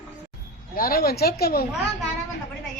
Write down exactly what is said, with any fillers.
गाना म्हणतात का मग?